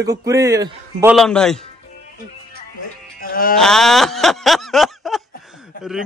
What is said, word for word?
को कुरे बोलाउन भाइ